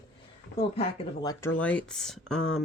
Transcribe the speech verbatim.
little packet of electrolytes. Um,